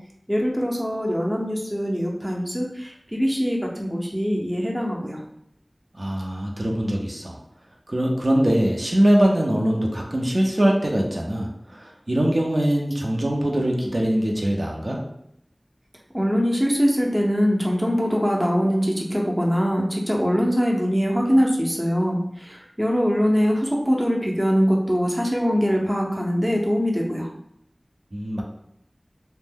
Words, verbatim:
예를 들어서 연합뉴스, 뉴욕타임스, 비비씨 같은 곳이 이에 해당하고요. 아, 들어본 적 있어. 그런, 그런데 신뢰받는 언론도 가끔 실수할 때가 있잖아. 이런 경우엔 정정 보도를 기다리는 게 제일 나은가? 언론이 실수했을 때는 정정 보도가 나오는지 지켜보거나 직접 언론사에 문의해 확인할 수 있어요. 여러 언론의 후속 보도를 비교하는 것도 사실관계를 파악하는 데 도움이 되고요. 음,